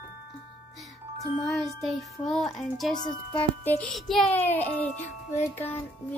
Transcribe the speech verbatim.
Tomorrow's day four and Joseph's birthday. Yay! We're gonna.